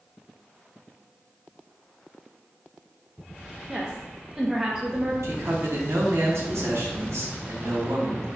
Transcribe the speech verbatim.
Yes, and perhaps with emergencies. He come into no man's possessions, and no woman.